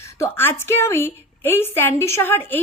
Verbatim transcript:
তো আজকে আমি এই স্যান্ডি সাহার এই